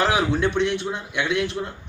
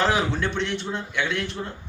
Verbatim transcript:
గుండె ఎప్పుడు చేయించుకున్నారు? ఎక్కడ చేయించుకున్నారు?